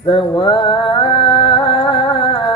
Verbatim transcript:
سواء